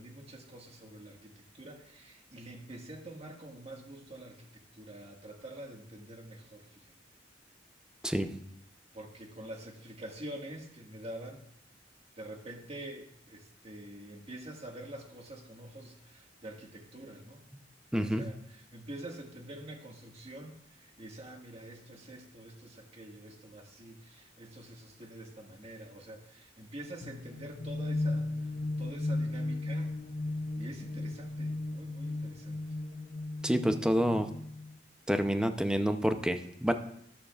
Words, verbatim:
vi muchas cosas sobre la arquitectura y le empecé a tomar como más gusto a la arquitectura, a tratarla de entender mejor, fíjate. Sí. Porque con las explicaciones que me daban, de repente este, empiezas a ver las cosas con ojos de arquitectura, ¿no? Uh-huh. O sea, empiezas a entender una construcción y dices, ah, mira, esto es esto, esto es aquello, esto va así, esto se sostiene de esta manera. O sea, empiezas a entender toda esa, toda esa dinámica y es interesante, muy, muy interesante. Sí, pues todo termina teniendo un porqué. Bueno,